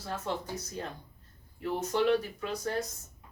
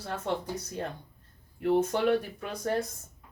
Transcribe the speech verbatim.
half of this yam. You will follow the process